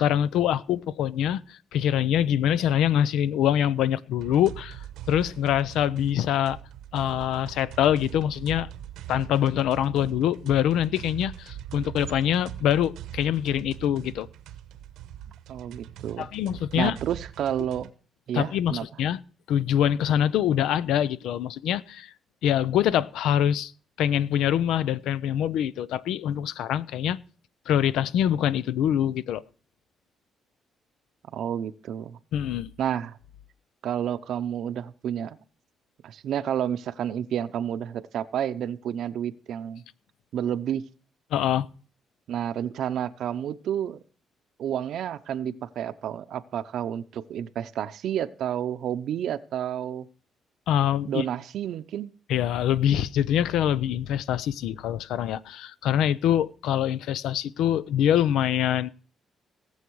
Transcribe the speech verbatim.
sekarang itu aku pokoknya pikirannya gimana caranya ngasilin uang yang banyak dulu, terus ngerasa bisa uh, settle gitu, maksudnya tanpa bantuan orang tua dulu, baru nanti kayaknya untuk kedepannya baru kayaknya mikirin itu gitu. Oh gitu. Tapi maksudnya, nah, terus kalau tapi ya, maksudnya kenapa? Tujuan kesana tuh udah ada gitu loh. Maksudnya ya gue tetap harus pengen punya rumah dan pengen punya mobil gitu. Tapi untuk sekarang kayaknya prioritasnya bukan itu dulu gitu loh. Oh gitu. Hmm. Nah kalau kamu udah punya, maksudnya kalau misalkan impian kamu udah tercapai dan punya duit yang berlebih, uh-uh. nah rencana kamu tuh uangnya akan dipakai apa? Apakah untuk investasi atau hobi atau um, donasi i- mungkin? Ya lebih jadinya ke lebih investasi sih kalau sekarang ya. Karena itu kalau investasi itu dia lumayan